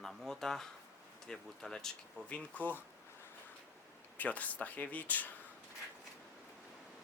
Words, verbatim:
Na młoda, dwie buteleczki po winku. Piotr Stachiewicz.